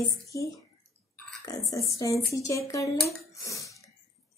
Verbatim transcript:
इसकी consistency check कर लें।